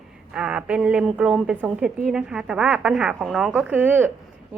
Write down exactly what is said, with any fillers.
อ่าเป็นเล็มกลมเป็นทรงเท็ดดี้นะคะแต่ว่าปัญหาของน้องก็คือ